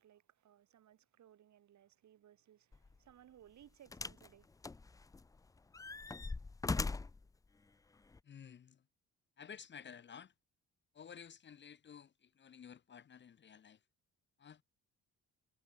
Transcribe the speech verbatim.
like uh, someone scrolling endlessly versus someone who only checks once a day? Hmm. Habits matter a lot. Overuse can lead to ignoring your partner in real life or